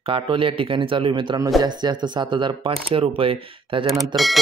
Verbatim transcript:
काटोल या ठिकाणी चालू आहे मित्रांनो, जास्तीत जास्त सात हजार पाचशे रुपये। त्याच्यानंतर